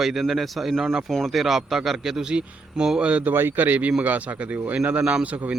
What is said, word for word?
ਦਵਾਈ ਦਿੰਦੇ ਨੇ। ਇਹਨਾਂ ਨਾਲ फ़ोन ਤੇ ਰਾਬਤਾ ਕਰਕੇ ਤੁਸੀਂ ਦਵਾਈ ਘਰੇ ਵੀ ਮੰਗਾ ਸਕਦੇ ਹੋ। ਇਹਨਾਂ ਦਾ ਨਾਮ ਸੁਖਵਿੰਦਰ